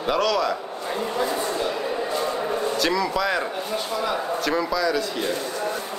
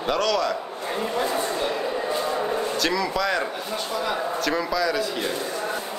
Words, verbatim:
Здорово! Team Empire. Team Empire is here.